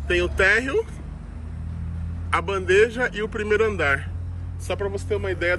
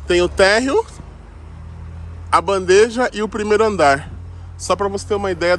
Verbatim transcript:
Tem o térreo, a bandeja e o primeiro andar. Só para você ter uma ideia